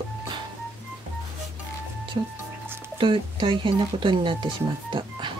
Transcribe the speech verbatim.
ちょっと大変なことになってしまった。